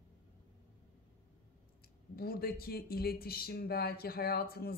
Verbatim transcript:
buradaki iletişim belki hayatınız